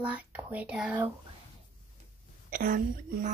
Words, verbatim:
Black Widow and